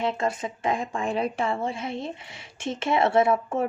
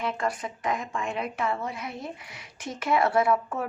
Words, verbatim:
कर सकता है। पायरेट टावर है ये, ठीक है। अगर आपको